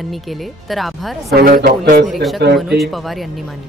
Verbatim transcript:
यांनी केले तर आभार सहाय्यक पोलीस निरीक्षक मनोज पवार यांनी मानले।